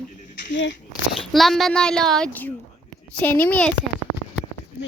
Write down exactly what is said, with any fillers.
Ye. Lan ben hala acıyım. Seni mi yesem?